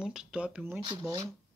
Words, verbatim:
Muito top, muito bom.